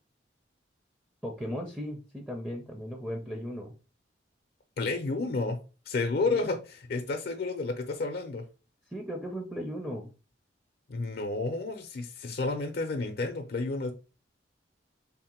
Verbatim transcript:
Pokémon, sí, sí, también, también lo jugué en Play uno. Play uno, Sí, ¿seguro? ¿Estás seguro de lo que estás hablando? sí, creo que fue en Play uno. No, si, si solamente es de Nintendo, Play uno.